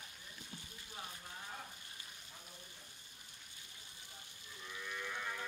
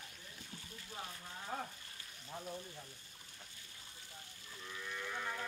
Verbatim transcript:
ভালো হলে ভালো